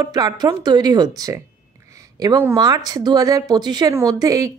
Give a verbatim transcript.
platform তৈরি হচ্ছে এবং মার্চ দু হাজার পঁচিশের মধ্যে এই